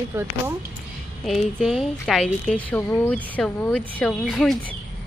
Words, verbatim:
প্রথম এই যে চারিদিকে সবুজ সবুজ সবুজ